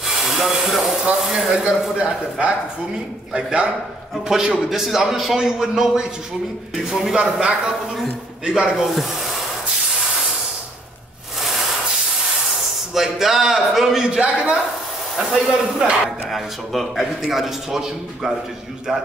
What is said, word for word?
You gotta put it on top of your head. You gotta put it at the back. You feel me? Like that. You push your. This is. I'm just showing you with no weight. You feel me? You feel me? You gotta back up a little. Then you gotta go like that. Feel me? Jacking that? That's how you gotta do that. Like that. So look, everything I just taught you, you gotta just use that.